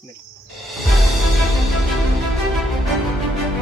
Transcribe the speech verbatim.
नहीं।